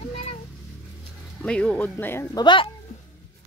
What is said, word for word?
May uod na yan. Baba!